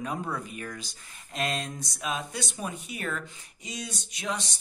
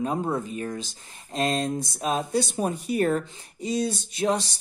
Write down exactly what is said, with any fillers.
number of years. And uh, this one here is just